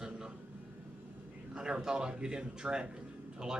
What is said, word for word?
And uh, I never thought I'd get into trapping until I